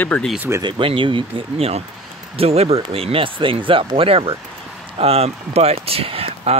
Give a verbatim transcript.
liberties with it when you, you know, deliberately mess things up, whatever. Um, but uh,